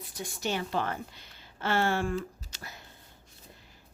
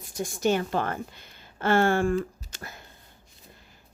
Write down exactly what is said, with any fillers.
to stamp on. Um,